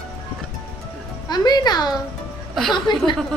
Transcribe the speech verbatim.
আমি না আমি না